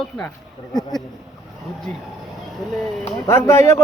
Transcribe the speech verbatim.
না বুঝছি তাহলে